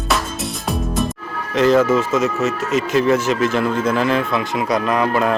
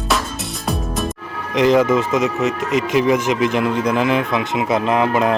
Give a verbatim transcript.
ਇਹ ਆ ਦੋਸਤੋ, ਦੇਖੋ ਇੱਥੇ ਵੀ ਅੱਜ ਛੱਬੀ जनवरी ਦਾ ਇਹਨਾਂ ਨੇ फंक्शन करना बनाया